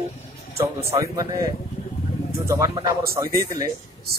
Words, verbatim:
शहीद माने जो जवान माने हमर शहीद होते